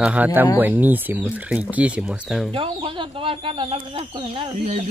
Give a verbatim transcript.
Ajá, ya. Tan buenísimos, riquísimos. Tan... Yo un concepto bacano, no aprendas a cocinar.